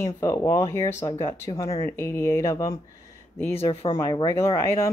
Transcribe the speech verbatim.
foot wall here, so I've got two hundred eighty-eight of them. These are for my regular items.